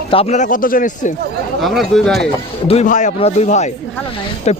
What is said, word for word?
তা আপনারা কতজন এসছেন? আমরা দুই ভাই। দুই ভাই আপনারা দুই ভাই। তো